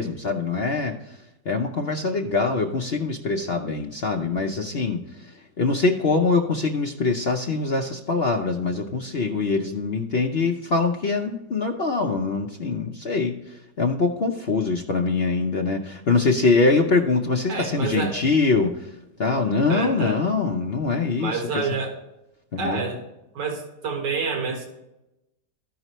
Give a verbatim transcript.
mesmo, sabe? Não é, é uma conversa legal, eu consigo me expressar bem, sabe? Mas assim, eu não sei como eu consigo me expressar sem usar essas palavras, mas eu consigo, e eles me entendem e falam que é normal, não, assim, não sei. É um pouco confuso isso para mim ainda, né? Eu não sei se é, aí eu pergunto, mas você está É, sendo mas é. gentil, tal? Não, Aham. não, não é isso. Mas Quer dizer, olha, aham. é, mas também é, mas